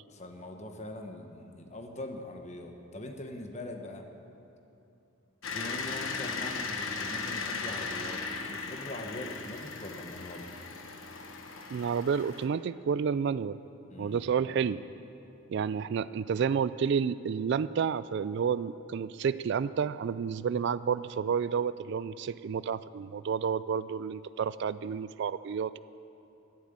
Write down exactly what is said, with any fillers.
فالموضوع فعلا الافضل العربيات. طب انت بالنسبه لك بقى، بما ان انت فاهم ممكن تحب العربيات، بتحب العربيات اوتوماتيك ولا مانوال؟ العربية الأوتوماتيك ولا المانوال؟ هو ده سؤال حلو. يعني احنا انت زي ما قلت لي ال- الأمتع في اللي هو كموتوسيكل أمتع. أنا بالنسبة لي معاك برضو في الرأي دوت اللي هو الموتوسيكل متعة في الموضوع دوت برضو، اللي انت بتعرف تعدي منه في العربيات